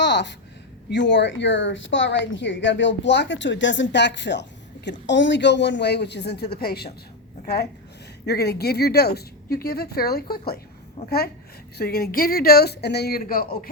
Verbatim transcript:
off your, your spot right in here. You got to be able to block it so it doesn't backfill. It can only go one way, which is into the patient, okay? You're going to give your dose. You give it fairly quickly, okay? So you're going to give your dose, and then you're going to go, okay.